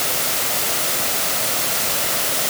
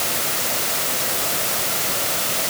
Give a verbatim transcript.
(no speech)